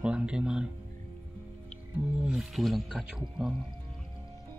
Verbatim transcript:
lăng cái mai nyepu lang kacuk lah